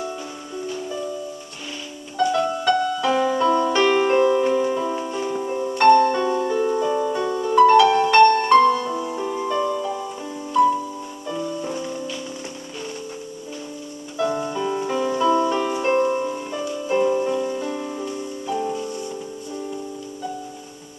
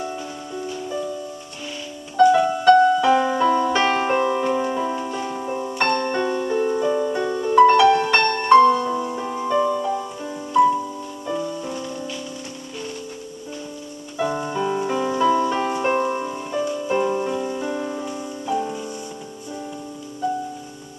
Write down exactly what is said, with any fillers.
(no speech)